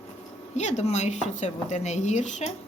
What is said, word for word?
Я думаю, що це буде не гірше.